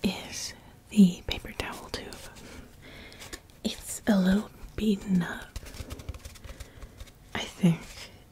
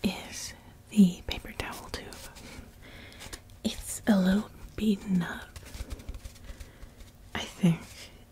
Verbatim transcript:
is the paper towel tube. It's a little beaten up. I think